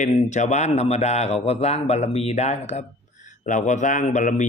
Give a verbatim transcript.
เป็นชาวบ้านธรรมดาเขาก็สร้างบารมีได้นะครับเราก็สร้างบารมี